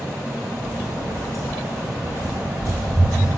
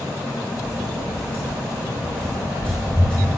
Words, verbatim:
(no speech)